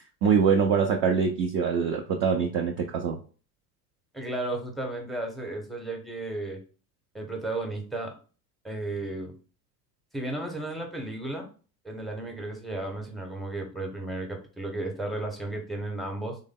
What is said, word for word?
muy bueno para sacarle de quicio al protagonista en este caso. Eh, Claro, justamente hace eso ya que el protagonista, eh, si bien no mencionan en la película, en el anime creo que se llegaba a mencionar como que por el primer capítulo que esta relación que tienen ambos